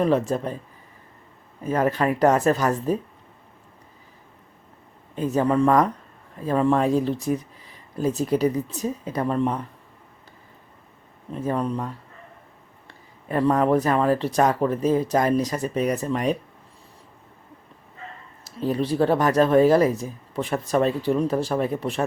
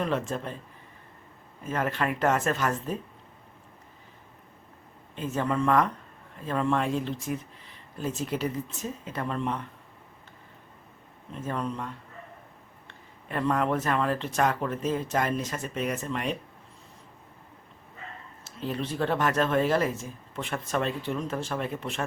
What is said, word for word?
লজ্জা পায়। এই আর খানিকটা আছে ভাজতে। এই যে আমার মা, এই যে আমার মা এই যে লুচির লেচি কেটে দিচ্ছে, এটা আমার মা। এই যে আমার মা, এবার মা বলছে আমার একটু চা করে দে, চায়ের নেশা চেপে গেছে মায়ের। এই লুচি কটা ভাজা হয়ে গেলে এই যে প্রসাদ সবাইকে, চলুন তাহলে সবাইকে প্রসাদ